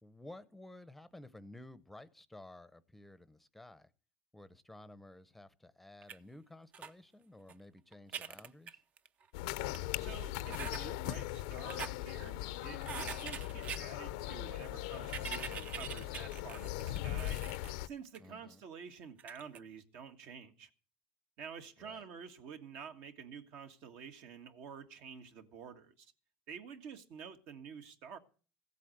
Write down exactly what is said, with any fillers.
What would happen if a new bright star appeared in the sky? Would astronomers have to add a new constellation or maybe change the boundaries? So, if a new bright star appeared, it would just get added to whatever constellation covers that part of the sky, since the Hmm. constellation boundaries don't change. Now, Right. astronomers would not make a new constellation or change the borders. They would just note the new star.